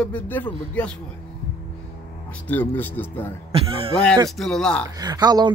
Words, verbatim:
A bit different, but guess what? I still miss this thing, and I'm glad it's still alive. How long